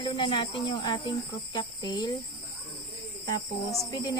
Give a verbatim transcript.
Halo na natin yung ating fruit cocktail. Tapos, pwede na